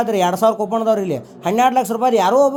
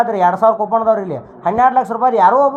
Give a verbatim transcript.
ಎರಡು ಸಾವಿರ ಕೂಪನ್ದವ್ರು ಇಲ್ಲಿ ಹನ್ನೆರಡು ಲಕ್ಷ ರೂಪಾಯಿ ಯಾರೋ